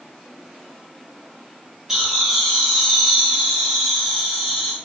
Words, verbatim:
(no speech)